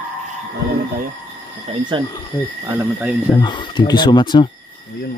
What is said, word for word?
Paalam na tayo. Kaka-insan. Paalam na tayo, insan. Thank you so much, no?